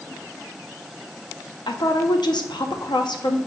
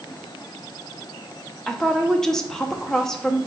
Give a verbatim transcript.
I thought I would just pop across from